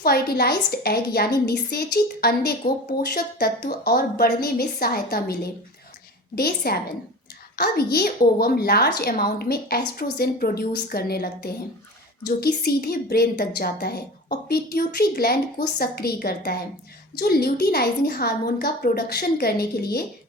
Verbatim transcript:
Fertilised egg यानी निषेचित अंडे को पोषक तत्व और बढ़ने में सहायता मिले। डे सेवन, अब ये ओवम लार्ज अमाउंट में एस्ट्रोजन प्रोड्यूस करने लगते हैं जो कि सीधे ब्रेन तक जाता है और पिट्यूटरी ग्लैंड को सक्रिय करता है जो ल्यूटिनाइजिंग हार्मोन का प्रोडक्शन करने के लिए